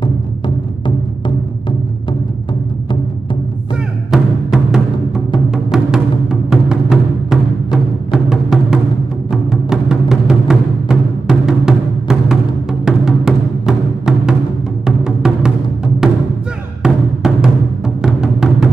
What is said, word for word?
(no speech)